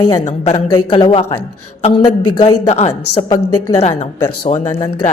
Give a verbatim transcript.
ng Barangay Kalawakan ang nagbigay daan sa pagdeklara ng persona non grata